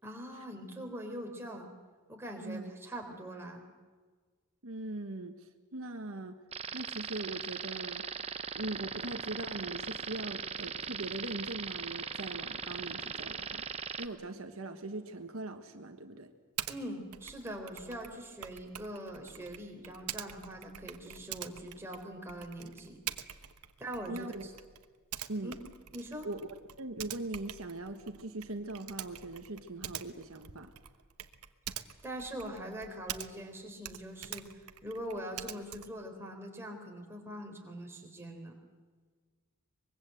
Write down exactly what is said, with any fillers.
啊，你做过幼教，我感觉嗯。差不多啦。嗯，那那其实我觉得，嗯，我不太知道你们是需要呃特别的认证吗？如果再往高年级走的话，因为我知道小学老师是全科老师嘛，对不对？嗯，是的，我需要去学一个学历，然后这样的话才可以支持我去教更高的年级。但我觉得，那我嗯，嗯，你说，我我觉得如果你想要去继续深造的话，我觉得是挺好的一个想法。但是我还在考虑一件事情，就是如果我要这么去做的话，那这样可能会花很长的时间呢。